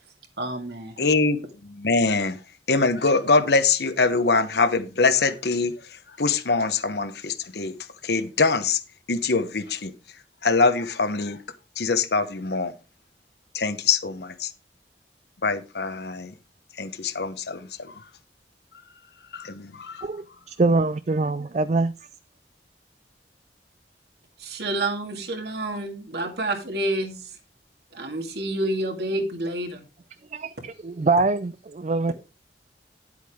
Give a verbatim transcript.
Amen. Amen. Amen. God, God bless you, everyone. Have a blessed day. Put smile on someone's face today. Okay, dance into your victory. I love you, family. Jesus love you more. Thank you so much. Bye bye. Thank you. Shalom, shalom, shalom. Amen. Shalom, shalom. God bless. Shalom, shalom. Bye, prophetess. I'm going to see you and your baby later. Bye.